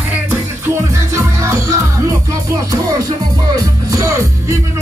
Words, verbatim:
Hand niggas calling. Look, I bust words in my words, I'm the serve. Even though